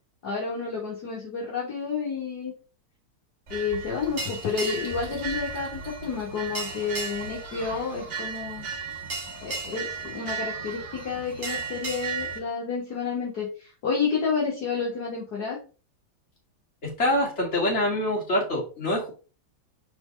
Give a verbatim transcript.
Ahora uno lo consume súper rápido y, y se va, ¿no? Pues, pero igual depende de cada plataforma, como que en H B O es como es una característica de que las series las ven semanalmente. Oye, ¿qué te ha parecido la última temporada? Está bastante buena, a mí me gustó harto. No es